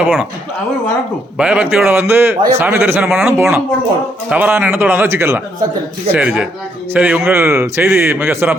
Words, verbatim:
போனோம் பயபக்தியோட வந்து சாமி தரிசனம் பண்ணணும் போனோம். தவறான எண்ணத்தோட வந்தால் சிக்கல் தான். சரி சரி சரி உங்கள் செய்தி மிக சிறப்பு.